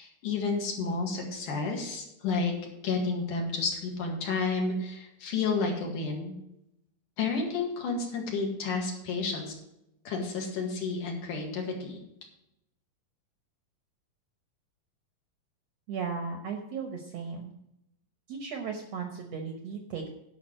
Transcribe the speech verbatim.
Even small success, like getting them to sleep on time, feel like a win. Parenting constantly tests patience, consistency, and creativity. Yeah, I feel the same. Teaching responsibility takes